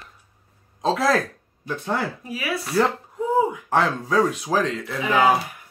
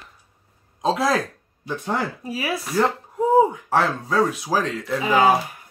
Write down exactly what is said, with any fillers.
Okay, that's time. Yes. Yep. Whew. I am very sweaty and uh, uh,